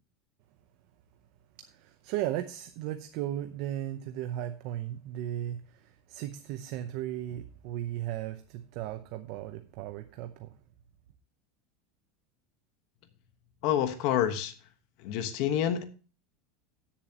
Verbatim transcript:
So yeah, let's let's go then to the high point, the sixteenth century. We have to talk about a power couple. Oh, of course, Justinian